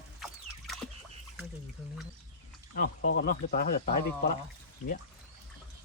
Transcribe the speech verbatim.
น่าจะอยู่ตรงนี้นะเอ้าพอก่อนเนาะเดี๋ยวปลาเขาจะตายดีกว่าละเนี้ย